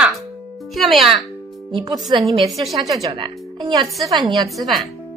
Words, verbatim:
听到没有？你不吃，你每次就瞎叫叫的。哎，你要吃饭，你要吃饭。